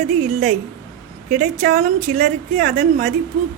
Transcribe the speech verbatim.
இல்லை. கிடைச்சாலும் சிலருக்கு அதன் மதிப்பு